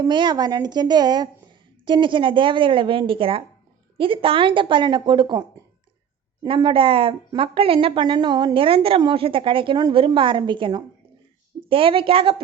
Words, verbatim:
அவ நினச்சிட்டு சின்ன சின்ன தேவதைகளை வேண்டிக்கிறாள். இது தாழ்ந்த பலனை கொடுக்கும். நம்மளோட மக்கள் என்ன பண்ணணும், நிரந்தர மோட்சத்தை கிடைக்கணும்னு விரும்ப ஆரம்பிக்கணும். தேவைக்காக